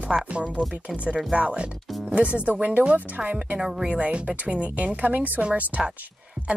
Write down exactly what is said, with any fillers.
platform will be considered valid. This is the window of time in a relay between the incoming swimmer's touch and